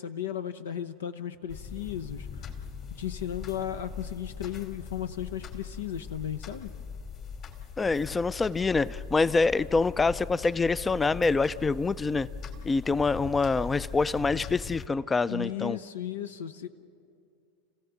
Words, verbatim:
saber, ela vai te dar resultados mais precisos, te ensinando a, a conseguir extrair informações mais precisas também, sabe? É, isso eu não sabia, né? Mas é, então no caso você consegue direcionar melhor as perguntas, né? E ter uma, uma, uma resposta mais específica no caso, né? Então... Isso, isso. Se...